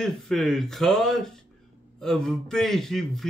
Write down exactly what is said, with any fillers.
For the cost of a basic